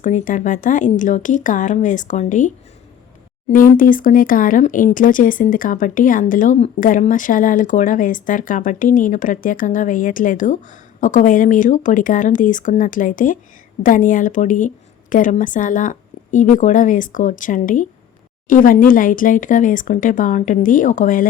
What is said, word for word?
వేసుకున్న తర్వాత ఇందులోకి కారం వేసుకోండి. నేను తీసుకునే కారం ఇంట్లో చేసింది కాబట్టి అందులో గరం మసాలాలు కూడా వేస్తారు కాబట్టి నేను ప్రత్యేకంగా వేయట్లేదు. ఒకవేళ మీరు పొడి కారం తీసుకున్నట్లయితే ధనియాల పొడి, గరం మసాలా ఇవి కూడా వేసుకోవచ్చండి. ఇవన్నీ లైట్ లైట్గా వేసుకుంటే బాగుంటుంది. ఒకవేళ